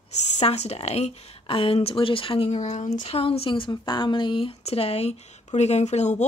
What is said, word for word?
Saturday, and we're just hanging around town, seeing some family today, probably going for a little walk.